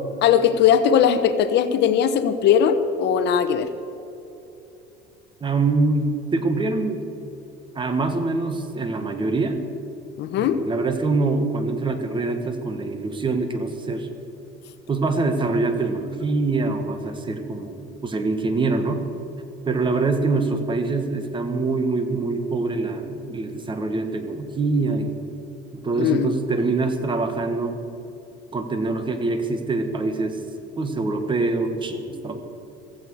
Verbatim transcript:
a lo que estudiaste con las expectativas que tenías se cumplieron o nada que ver? Um, se cumplieron uh, más o menos en la mayoría. Uh-huh. La verdad es que uno cuando entra a la carrera entras con la ilusión de que vas a hacer, pues vas a desarrollar tecnología o vas a ser como pues el ingeniero, ¿no? Pero la verdad es que en nuestros países está muy, muy, muy pobre la, el desarrollo de tecnología y todo eso, uh-huh. Entonces terminas trabajando con tecnología que ya existe de países pues europeos, Estados